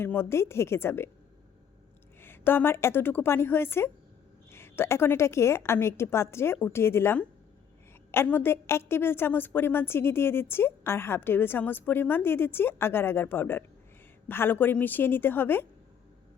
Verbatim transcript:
এর মধ্যেই থেকে যাবে। তো আমার এতটুকু পানি হয়েছে। তো এখন এটাকে আমি একটি পাত্রে উঠিয়ে দিলাম। এর মধ্যে এক টেবিল চামচ পরিমাণ চিনি দিয়ে দিচ্ছি আর হাফ টেবিল চামচ পরিমাণ দিয়ে দিচ্ছি আগার আগার পাউডার। ভালো করে মিশিয়ে নিতে হবে।